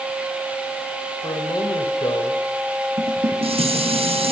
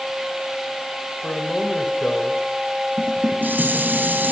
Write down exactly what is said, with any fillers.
For a moment or so,